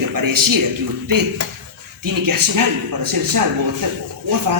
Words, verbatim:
Pareciera que usted tiene que hacer algo para ser salvo, o, o,